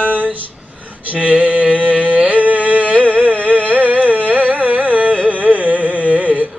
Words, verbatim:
شيء